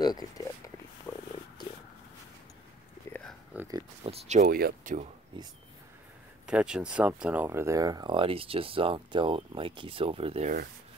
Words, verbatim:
Look at that pretty boy right there. Yeah, look at, what's Joey up to? He's catching something over there. Audie's just zonked out. Mikey's over there.